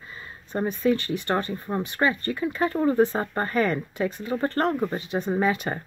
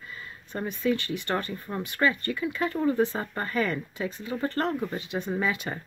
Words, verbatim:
So I'm essentially starting from scratch. You can cut all of this out by hand. It takes a little bit longer, but it doesn't matter.